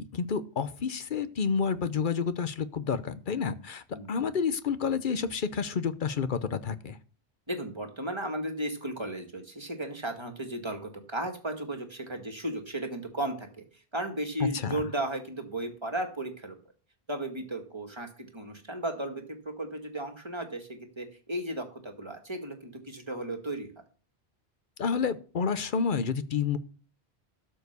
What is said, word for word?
কিন্তু অফিসে টিমওয়ার্ক বা যোগাযোগও তো আসলে খুব দরকার, তাই না? তো আমাদের স্কুল কলেজে এসব শেখার সুযোগটা আসলে কতটা থাকে? দেখুন, বর্তমানে আমাদের যে স্কুল কলেজ রয়েছে সেখানে সাধারণত যে দলগত কাজ বা যোগাযোগ শেখার যে সুযোগ সেটা কিন্তু কম থাকে। কারণ বেশি আচ্ছা। জোর দেওয়া হয় কিন্তু বই পড়া আর পরীক্ষার উপর। তবে বিতর্ক, সাংস্কৃতিক অনুষ্ঠান বা দলভিত্তিক প্রকল্পে যদি অংশ নেওয়া যায় সেক্ষেত্রে এই যে দক্ষতাগুলো আছে এগুলো কিন্তু কিছুটা হলেও তৈরি হয়। তাহলে পড়ার সময় যদি টিম